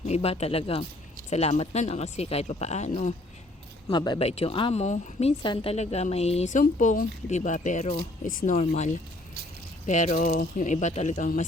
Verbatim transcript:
May iba talaga. Salamat na lang kasi kahit pa paano mababait yung amo. Minsan talaga may sumpong, 'di ba? Pero it's normal. Pero yung iba talagang mas